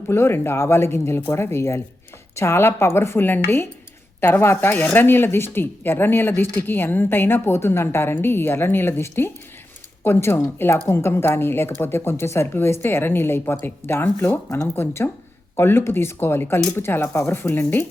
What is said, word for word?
ఉప్పులో రెండు ఆవాల గింజలు కూడా వేయాలి. చాలా పవర్ఫుల్ అండి. తర్వాత ఎర్రనీల దిష్టి, ఎర్రనీల దిష్టికి ఎంతైనా పోతుందంటారండి. ఈ ఎర్రనీల దిష్టి కొంచెం ఇలా కుంకుమ కానీ లేకపోతే కొంచెం సరిపి వేస్తే ఎర్రనీళ్ళు అయిపోతాయి. దాంట్లో మనం కొంచెం కల్లుపు తీసుకోవాలి. కల్లుపు చాలా పవర్ఫుల్ అండి.